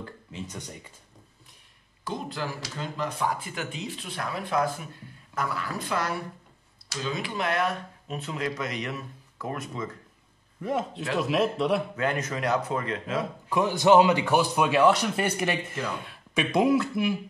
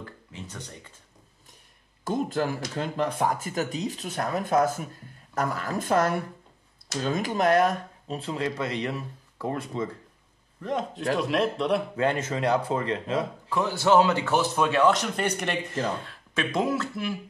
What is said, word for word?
Winzersekt. Gut, dann könnte man fazitativ zusammenfassen. Am Anfang Gründelmeier und zum Reparieren Golsburg. Ja, ist ja, doch nett, oder? Wäre eine schöne Abfolge. Ja. Ja. So haben wir die Kostfolge auch schon festgelegt. Genau. Bepunkten